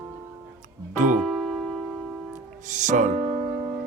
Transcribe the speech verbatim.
Do, sol.